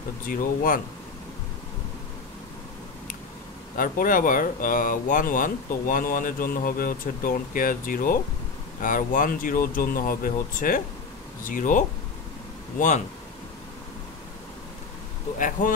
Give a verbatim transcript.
তো zero one, তারপরে আবার ওয়ান ওয়ান, তো ওয়ান ওয়ানের জন্য হবে হচ্ছে don't care zero, R one জিরোর জন্য হবে হচ্ছে জিরো ওয়ান। তো এখন